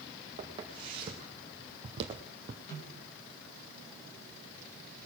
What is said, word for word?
(no speech)